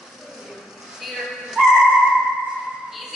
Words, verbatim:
Peter.